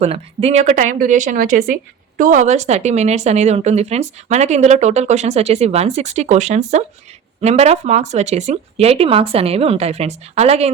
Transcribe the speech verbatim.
చెప్పుకుందాం. దీని యొక్క టైం డ్యూరేషన్ వచ్చేసి టూ అవర్స్ థర్టీ మినిట్స్ అనేది ఉంటుంది ఫ్రెండ్స్. మనకి ఇందులో టోటల్ క్వశ్చన్స్ వచ్చేసి one sixty questions, number of marks వచ్చేసి ఎయిటీ మార్క్స్ అనేవి ఉంటాయి ఫ్రెండ్స్. అలాగే